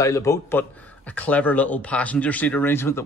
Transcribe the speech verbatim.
style of boat, but a clever little passenger seat arrangement that